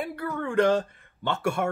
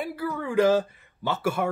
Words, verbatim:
and Garuda, Makuhara